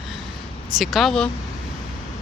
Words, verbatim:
цікаво.